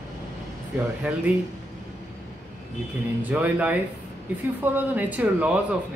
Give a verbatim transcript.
If you are healthy, you can enjoy life. If you follow the natural laws of